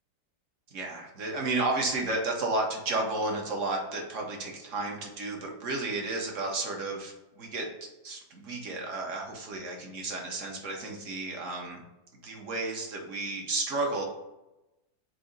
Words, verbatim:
Yeah, the I mean, obviously, that that's a lot to juggle, and it's a lot that probably takes time to do, but really it is about sort of we get s we get, uh, hopefully I can use that in a sense, but I think the, um, the ways that we struggle